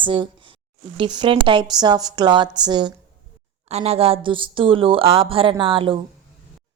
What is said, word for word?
different types of clothes అనగా దుస్తులు, ఆభరణాలు,